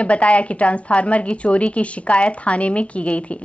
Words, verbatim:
बताया कि ट्रांसफार्मर की चोरी की शिकायत थाने में की गई थी,